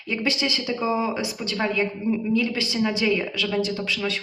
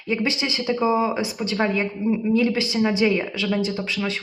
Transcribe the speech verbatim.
Jakbyście się tego spodziewali, jak mielibyście nadzieję, że będzie to przynosiło